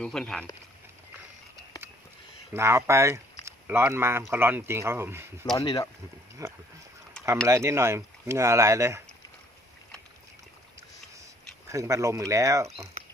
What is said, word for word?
ดูเพื่อนผ่านหนาวไปร้อนมาก็ร้อนจริงครับผมร้อนดีแล้วทำอะไรนิดหน่อยเหงื่อไหลเลยพึ่งพัดลมอีกแล้ว